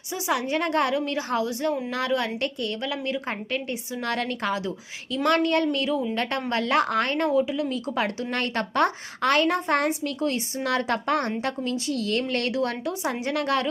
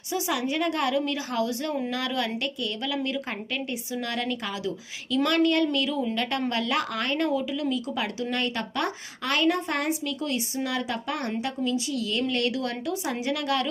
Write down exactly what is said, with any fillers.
so Sanjana గారు మీరు హౌస్లో ఉన్నారు అంటే కేవలం మీరు కంటెంట్ ఇస్తున్నారని కాదు, ఇమాన్యుయల్ మీరు ఉండటం వల్ల ఆయన ఓటులు మీకు పడుతున్నాయి తప్ప, ఆయన ఫ్యాన్స్ మీకు ఇస్తున్నారు తప్ప అంతకు మించి ఏం లేదు అంటూ సంజన గారు